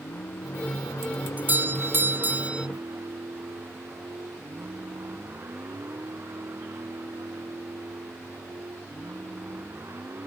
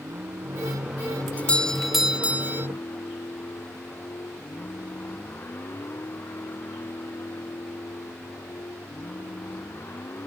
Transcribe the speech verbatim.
(no speech)